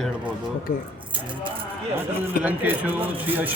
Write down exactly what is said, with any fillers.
ಹೇಳ್ಬೋದು. ಲಂಕೇಶು ಶ್ರೀ